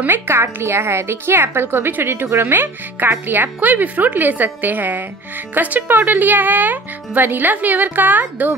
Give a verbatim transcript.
में काट लिया है। देखिए एप्पल को भी छोटे टुकड़ों में काट लिया। आप कोई भी फ्रूट ले सकते हैं। कस्टर्ड पाउडर लिया है वनीला फ्लेवर का दो